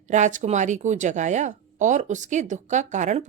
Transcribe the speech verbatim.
राजकुमारी को जगाया और उसके दुख का कारण